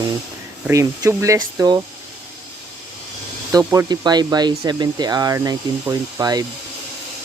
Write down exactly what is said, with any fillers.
rim. Tubeless to, two forty-five by seventy R, nineteen point five.